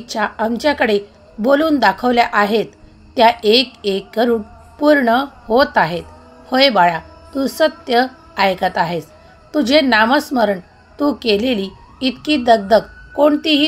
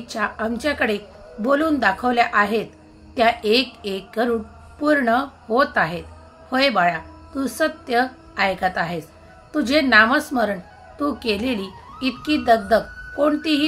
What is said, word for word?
आमच्याकडे बोलून दाखवल्या आहेत त्या एक एक करून पूर्ण होत आहेत. होय बाळा, तू सत्य ऐकत आहेस. तुझे नामस्मरण तू केलेली इतकी दगदग कोणतीही